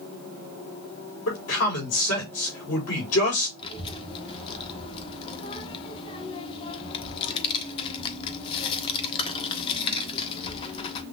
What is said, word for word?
But common sense would be just...